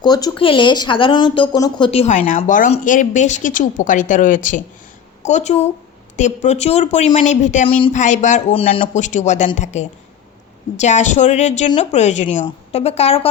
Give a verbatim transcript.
কচু খেলে সাধারণত কোনো ক্ষতি হয় না, বরং এর বেশ কিছু উপকারিতা রয়েছে। কচুতে প্রচুর পরিমাণে ভিটামিন, ফাইবার ও অন্যান্য পুষ্টি উপাদান থাকে, যা শরীরের জন্য প্রয়োজনীয়। তবে কারো